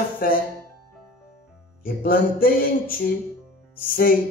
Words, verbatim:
Café que plantei em ti, sei